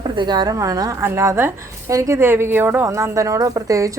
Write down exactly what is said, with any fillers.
പ്രതികാരമാണ്. അല്ലാതെ എനിക്ക് ദേവികയോടോ നന്ദനോടോ പ്രത്യേകിച്ച്